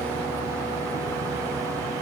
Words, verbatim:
(no speech)